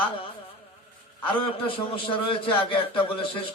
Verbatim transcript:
আরো একটা সমস্যা রয়েছে, আগে একটা বলে শেষ